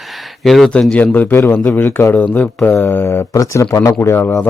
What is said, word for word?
எழுபத்தஞ்சி எண்பது பேர் வந்து விழுக்காடு வந்து இப்போ பிரச்சனை பண்ணக்கூடிய ஆளாக தான்